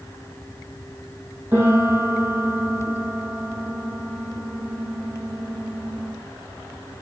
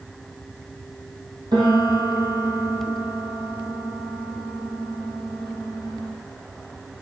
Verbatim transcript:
(no speech)